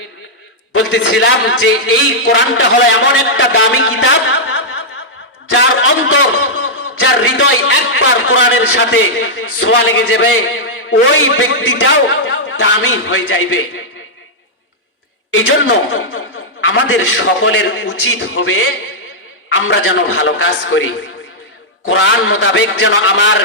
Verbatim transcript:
বলতেছিলাম যে এই কোরআনটা হলো এমন একটা দামি কিতাব যার অন্তর যার হৃদয় একবার কোরআনের সাথে ছোঁয়া লেগে যাবে ওই ব্যক্তিটাও দামি হয়ে যাইবে। এই জন্য আমাদের সকলের উচিত হবে আমরা যেন ভালো কাজ করি, কোরআন মোতাবেক যেন আমার